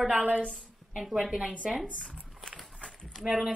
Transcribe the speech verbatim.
four dollars and twenty-nine cents. Meron na